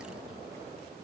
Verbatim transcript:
(no speech)